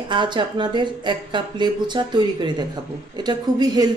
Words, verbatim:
আজ আপনাদের এক কাপ লেবু চা তৈরি করে দেখাবো। এটা খুবই হেলদি।